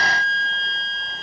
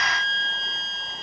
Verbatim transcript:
(no speech)